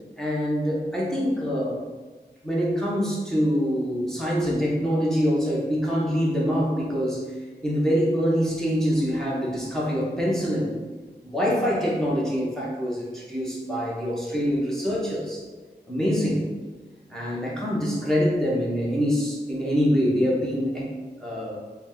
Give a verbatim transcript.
And I think uh, when it comes to science and technology, also, we can't leave them out because in the very early stages, you have the discovery of penicillin. Wi Fi technology, in fact, was introduced by the Australian researchers. Amazing. And I can't discredit them in any, in any way. They have been uh,